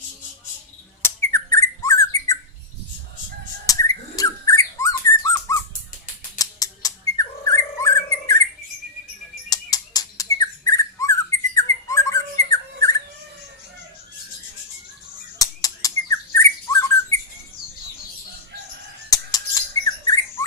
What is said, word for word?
(no speech)